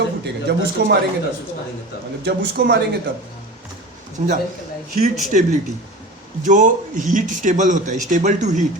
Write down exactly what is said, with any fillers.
फूटेगा जब उसको मारेंगे तब, मतलब जब उसको मारेंगे तब, समझा। हीट स्टेबिलिटी, जो हीट स्टेबल होता है, स्टेबल टू हीट,